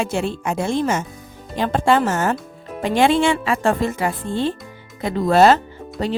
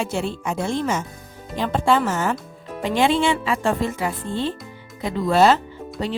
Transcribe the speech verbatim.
pelajari ada lima. Yang pertama, penyaringan atau filtrasi. Kedua,